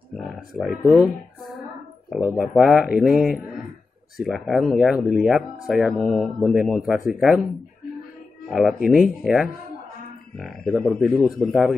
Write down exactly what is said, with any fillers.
Nah, setelah itu kalau Bapak ini silahkan ya dilihat, saya mau mendemonstrasikan alat ini ya. Nah, kita berhenti dulu sebentar.